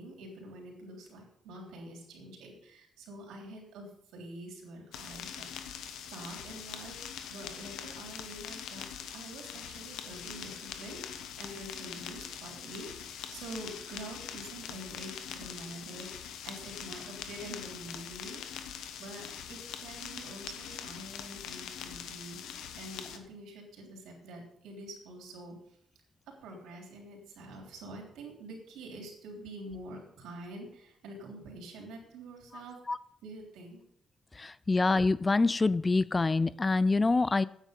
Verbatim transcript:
even when it looks like nothing is changing. So I had a phase when I got stuck in life, but later I realized that I was actually very disciplined and resilient quietly. So growth isn't always dramatic, as it might appear in the movie, but it can be also silent and easy. And I think you should just accept that it is also a progress in itself. So I think the key is to be more kind and compassionate to yourself. Do you think? Yeah, you, one should be kind. And you know, I